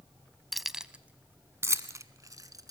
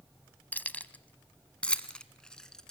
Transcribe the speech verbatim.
(no speech)